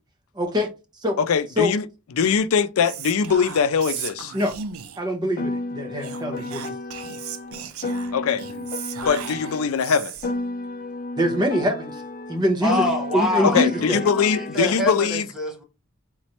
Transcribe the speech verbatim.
Okay, so okay. So, do you do you think that? Do you believe that hell exists? No, I don't believe it. That hell exists. Okay, but do you believe in a heaven? There's many heavens. Even Jesus. Oh, wow. Even okay. Jesus do you believe? Do you believe?